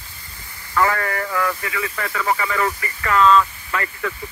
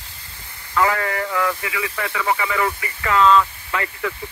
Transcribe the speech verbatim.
ale uh, změřili jsme termokamerou zblízka, mají sice